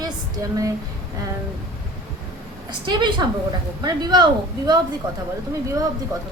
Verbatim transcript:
মানে স্টেবল সম্পর্কটা হোক, মানে বিবাহ হোক, বিবাহ অবধি কথা বলো, তুমি বিবাহ অবধি কথা